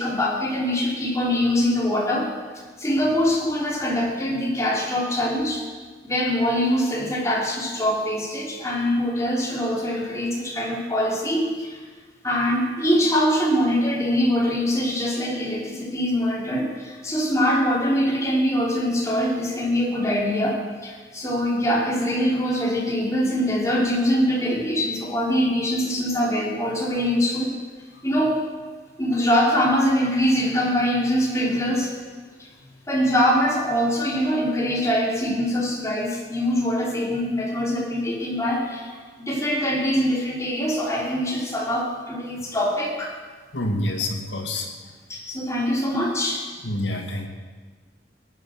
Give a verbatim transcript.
a bucket and we should keep on reusing the water. Singapore school has conducted the catch drop challenge where mall use sensor taps to stop wastage, and hotels should also encourage such kind of policy. And each house should monitor daily water usage just like electricity is monitored. So smart water meter can be also installed. This can be a good idea. So yeah, Israel grows vegetables in deserts using drip irrigation. So all the irrigation systems are very also very useful. You know, Gujarat farmers have increased income by using sprinklers. Punjab has also, you know, encouraged direct seedings of rice. Huge water saving methods have been taken by different countries in different areas. So I think we should sum up today's topic. Hmm, yes, of course. So thank you so much. Yeah, thank you.